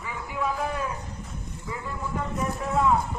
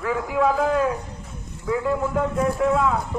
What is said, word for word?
कीर्तिवाले बेटे मुंडन जय सेवा।